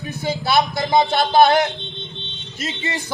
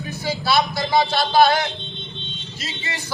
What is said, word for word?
से काम करना चाहता है कि किस